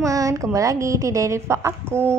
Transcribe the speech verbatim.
Teman, kembali lagi di daily vlog aku.